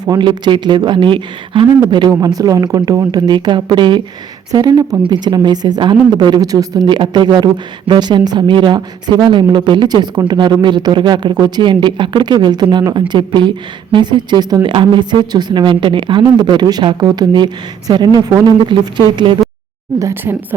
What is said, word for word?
Phone lift చేయట్లేదు అని ఆనంద భైరవి మనసులో అనుకుంటూ ఉంటుంది. ఇక అప్పుడే శరణ్య పంపించిన మెసేజ్ ఆనంద భైరవి చూస్తుంది. అత్తయ్య గారు దర్శన్ సమీర శివాలయంలో పెళ్లి చేసుకుంటున్నారు, మీరు త్వరగా అక్కడికి వచ్చేయండి, అక్కడికే వెళ్తున్నాను అని చెప్పి మెసేజ్ చేస్తుంది. ఆ మెసేజ్ చూసిన వెంటనే ఆనంద భైరవి షాక్ అవుతుంది. శరణ్య ఫోన్ ఎందుకు లిఫ్ట్ చేయట్లేదు, దర్శన్